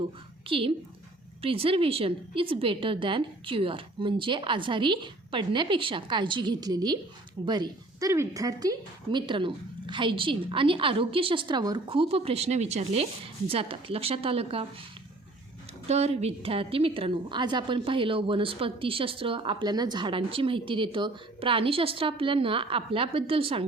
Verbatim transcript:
की preservation is better than cure, म्हणजे आजारी पडण्यापेक्षा काळजी घेतलेली बरी. तर विद्यार्थी मित्रांनो, हायजीन आणि आरोग्यशास्त्रावर खूप प्रश्न विचारले जातात. लक्षात आलं का? तर विद्यार्थी मित्रांनो, आज आपण पाहिलं वनस्पतीशास्त्र आपल्याला झाडांची माहिती देतं, प्राणीशास्त्र आपल्याला आपल्याबद्दल सांगतं,